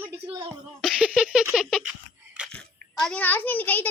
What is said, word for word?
டிச்சுக்குள்ள தான் விழுகும். அது நாசி நீ கை